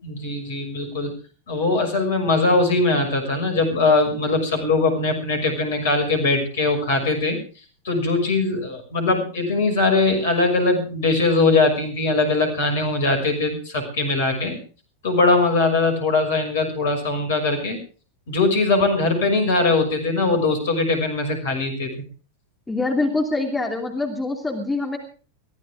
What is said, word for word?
जी, जी, बिल्कुल। वो असल में मज़ा उसी में आता था ना जब अ, मतलब सब लोग अपने-अपने टिफ़िन निकाल के बैठ के वो खाते थे। तो जो चीज़ अ, मतलब इतनी सारे अलग-अलग डिशेज़ हो जाती थी, अलग-अलग खाने हो जाते थे सबके मिला के, तो बड़ा मज़ा आता था थोड़ा-सा इनका, थोड़ा-सा उनका करके। जो चीज़ अपन घर पे नहीं खा रहे होते थे ना, वो दोस्तों के टिफ़िन में से खा लेते थे। यार बिल्कुल सही कह रहे हो, मतलब जो सब्जी हमें